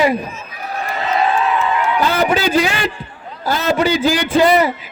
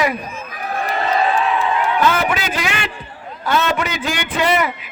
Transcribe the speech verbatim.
આપણી જીત આપણી જીત છે.